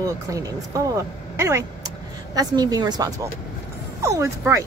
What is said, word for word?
cleanings, blah, blah, blah. Anyway, that's me being responsible. Oh, it's bright.